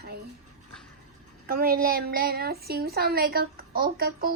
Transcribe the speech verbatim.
係。咁你靚唔靚啊？小心你個我嘅高